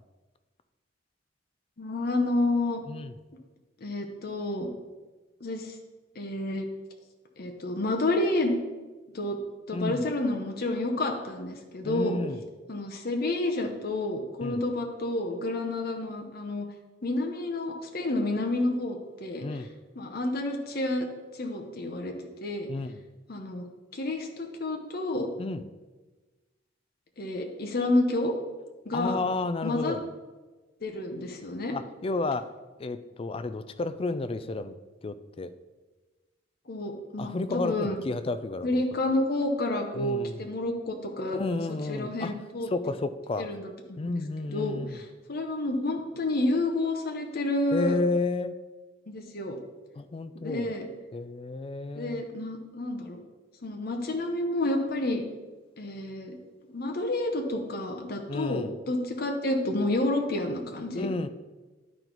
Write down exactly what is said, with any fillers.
あの、うん。えっと、私、えーえっと、マドリードとバルセうん。ロナももちろん良かったんですけうど、ん。そのセビージャとコルうん。ドバとグラナダの、あの、南の、スペインの南の方って、うん。まあ、アンダルチア地方って言われてて、うん。あの、キリスト教と、うん。えーイスラム教がああ、なる混ざっほど。てるんですよね。あ、要は、えっと、あれ、どっちから来るんだろう、イスラム教って。こう、まあ、アフリカから来るの？多分、北アフリカアフリカから来るの？の方からうこう来て、ん。モロッコとか、うんそちらうんうん。あ、辺通ってそっかそっきてか。るんだと思うんですうんけど、うんそれがもう本当に融合されてうん。るへえ。んですよ。あ、本当。で、へえ。で、な、なんだろう。その街並みもやっぱり、えーマドリードとかだと、うん。どっちかっていうともうヨーロピアンな感じうん。